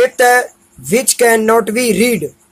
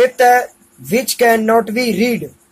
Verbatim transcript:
letter which cannot be read.